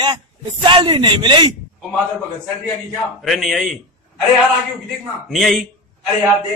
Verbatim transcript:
Salary नहीं मिली। ओ माधर भगत salary आ गई क्या? अरे नहीं आई। अरे यार आगे होगी देखना। नहीं आई। अरे यार देख